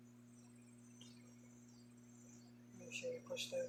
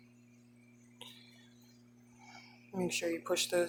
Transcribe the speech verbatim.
Make sure you push those